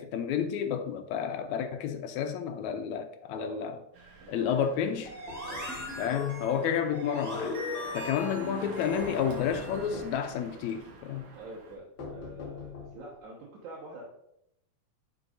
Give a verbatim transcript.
في تمرينتي بك- ب- بركز اساسا على ال على ال الابر بنش، فاهم؟ فهو كده كده بيتمرن معايا، فكمان مجموعة كتف امامي او بلاش خالص ده احسن بكتير، فاهم؟ ايوه فاهم. آه، بس لا انا كنت العب واحده